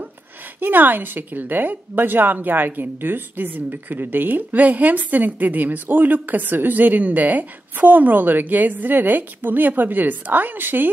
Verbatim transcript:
Yine aynı şekilde bacağım gergin, düz, dizim bükülü değil ve hamstring dediğimiz uyluk kası üzerinde foam roller'ı gezdirerek bunu yapabiliriz. Aynı şeyi